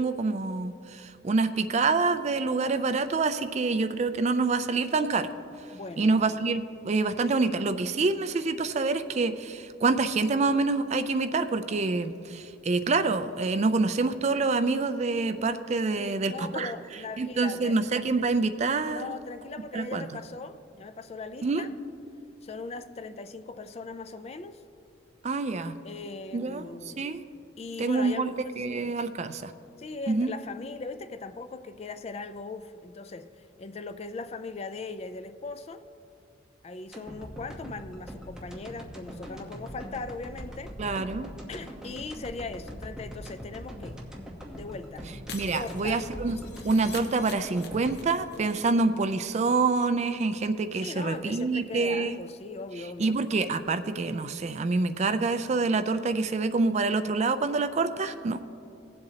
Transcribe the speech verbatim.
Tengo como unas picadas de lugares baratos, así que yo creo que no nos va a salir tan caro y Bueno, nos va a salir eh, bastante bonita. Lo que sí necesito saber es que cuánta gente más o menos hay que invitar, porque eh, claro, eh, no conocemos todos los amigos de parte de- del no, papá, pero la- mira, entonces no sé a quién va a invitar, no, tranquila porque a para mí ya me cuánto. pasó, ya me pasó la lista. ¿Mm? Son unas treinta y cinco personas más o menos. Ah, ya. Ya, Eh, sí. y Tengo bueno, un ya, molde que alcanza. sí, entre la Ujú. familia, viste que tampoco es que quiera hacer algo, uff. Entonces, entre lo que es la familia de ella y del esposo, ahí son unos cuantos, más, más sus compañeras, que nosotros no podemos faltar, obviamente. Claro. Y sería eso, treinta. Entonces, tenemos que, de vuelta, Mira, voy a torta. hacer un- una torta para cincuenta, pensando en polizones, en gente que Sí, se no, que siempre quede algo, repite. sí, obvio, Y obvio. porque, aparte que, no sé, a mí me carga eso de la torta que se ve como para el otro lado cuando la cortas, no.